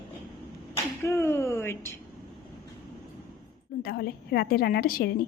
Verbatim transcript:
Good. তাহলে রাতের রান্নাটা সেরে নিই।